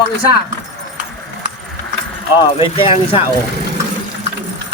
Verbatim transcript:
Ang isa. Oh, twenty ang isa, oh.